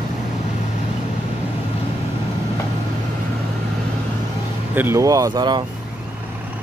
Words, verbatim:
ਇਹ ਲੋਹਾ ਸਾਰਾ